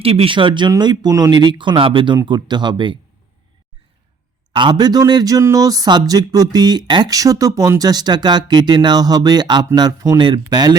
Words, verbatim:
দুইটি বিষয়ের জন্যই পুনর্নিরীক্ষণ আবেদন করতে হবে। আবেদনের জন্য সাবজেক্ট প্রতি একশত পঞ্চাশ টাকা কেটে নেওয়া হবে আপনার ফোনের ব্যালেন্স